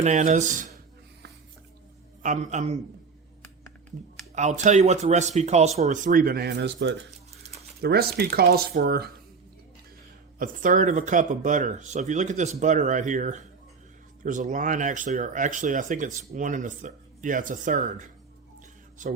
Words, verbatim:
bananas. I'm, I'm, I'll tell you what the recipe calls for with three bananas, but the recipe calls for a third of a cup of butter. So if you look at this butter right here, there's a line actually, or actually I think it's one and a third. Yeah, it's a third.